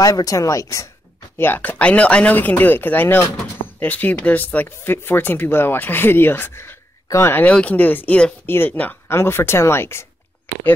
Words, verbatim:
five or ten likes. Yeah, I know, I know we can do it, because I know there's people, there's like fourteen people that watch my videos. Come on, I know we can do this. Either, either, no, I'm gonna go for ten likes.